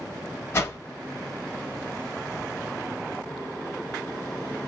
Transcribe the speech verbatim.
(no speech)